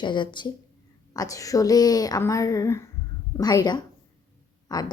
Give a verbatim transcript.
যাচ্ছি। আসলে আমার ভাইরা আর